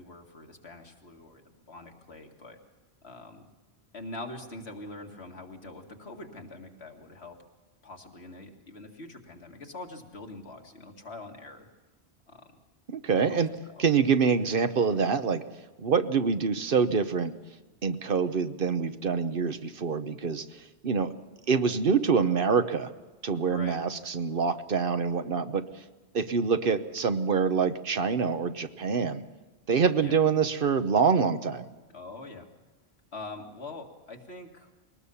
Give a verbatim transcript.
were for the Spanish flu or the bubonic plague, but um, and now there's things that we learned from how we dealt with the COVID pandemic that would help possibly in the, even the future pandemic. It's all just building blocks, you know, trial and error. Um, okay, and can you give me an example of that? Like, what do we do so different in COVID than we've done in years before? Because, you know, it was new to America to wear right. masks and lockdown and whatnot, but if you look at somewhere like China or Japan, they have been yeah. doing this for a long, long time. Oh, yeah. Um, well, I think